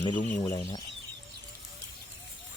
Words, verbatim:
ไม่รู้งูอะไรนะ